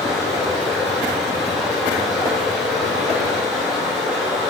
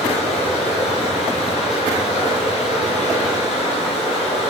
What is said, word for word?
(no speech)